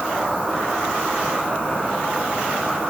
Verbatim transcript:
(no speech)